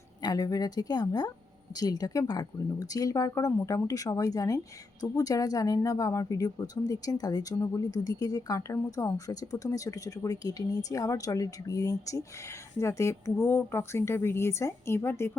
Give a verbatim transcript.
Aloe vera থেকে আমরা জেলটাকে বার করে নেব। জেল বার করা মোটামুটি সবাই জানেন, তবু যারা জানেন না বা আমার ভিডিও প্রথম দেখছেন তাদের জন্য বলি, দুদিকে যে কাঁটার মতো অংশ আছে প্রথমে ছোট ছোট করে কেটে নিয়েছি, আবার জলে ডুবিয়ে নিচ্ছি যাতে পুরো টক্সিনটা বেরিয়ে যায়। এবার দেখুন